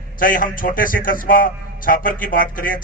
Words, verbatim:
चाहे हम छोटे से कस्बा छापर की बात करें,